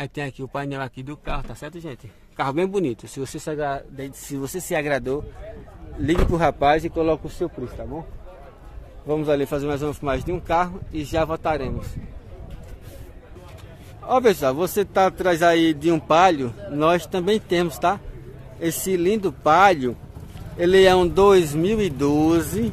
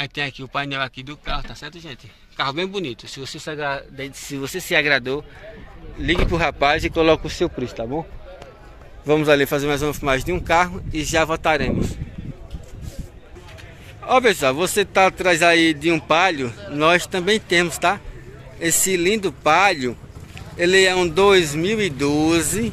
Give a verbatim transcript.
Aí tem aqui o painel aqui do carro, tá certo, gente? Carro bem bonito. Se você se, agra... se, você se agradou, ligue pro rapaz e coloque o seu preço, tá bom? Vamos ali fazer mais uma filmagem de um carro e já voltaremos. Ó, pessoal, você tá atrás aí de um Palio, nós também temos, tá? Esse lindo Palio, ele é um dois mil e doze.